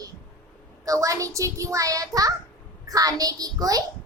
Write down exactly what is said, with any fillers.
कौवा नीचे क्यों आया था? खाने की कोई